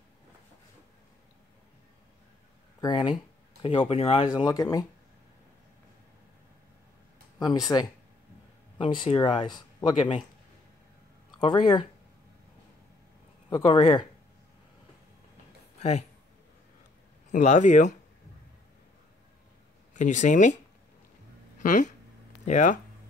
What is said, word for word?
Granny, can you open your eyes and look at me? Let me see. Let me see your eyes. Look at me. Over here. Look over here. Hey. Love you. Can you see me? Hmm? Yeah?